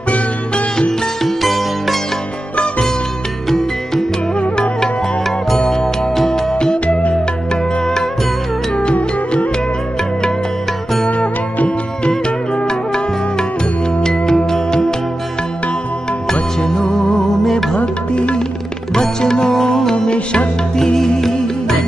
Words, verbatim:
वचनों में भक्ति, वचनों में शक्ति,